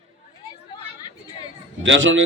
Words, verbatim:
যার সঙ্গে